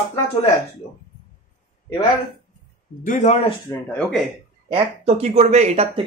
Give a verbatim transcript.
মাত্রা চলে আসলো। এবার দুই ধরনের স্টুডেন্ট হয়, ওকে। এক তো কি করবে, এটার থেকে